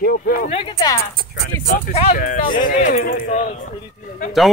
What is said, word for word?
Heel, Phil. Look at that. He's so proud of himself. Yeah, yeah, yeah. Don't